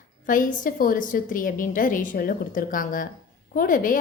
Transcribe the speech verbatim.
Five is to four is to three அப்படின்ற ரேஷியோவில் கொடுத்துருக்காங்க. கூடவே